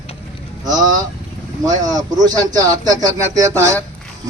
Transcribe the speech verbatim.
पुरुषांच्या हत्या करण्यात येत आहेत.